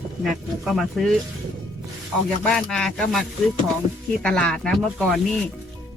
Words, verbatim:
นะกูก็มาซื้อออกจากบ้านมาก็มาซื้อของที่ตลาดนะเมื่อก่อนนี่